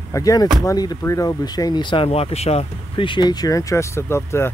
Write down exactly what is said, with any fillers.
Again, it's Lenny, the Burrito, Boucher Nissan Waukesha. Appreciate your interest. I'd love to